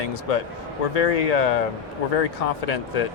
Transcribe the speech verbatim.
things, but we're very uh, we're very confident that